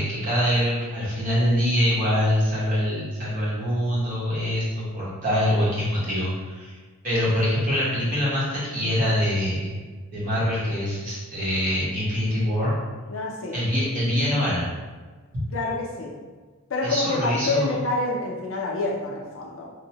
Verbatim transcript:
que cada vez al final del día igual salva el, salva el mundo, esto, por tal o X motivo. Pero, por ejemplo, la película más taquillera de, de Marvel, que es este Infinity War, No, sí, el, vi- el villano gana. claro que sí. Pero como que Eso lo mantiene el hizo, dejar el, el final abierto en el fondo.